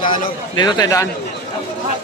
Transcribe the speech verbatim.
Dito tayo daan.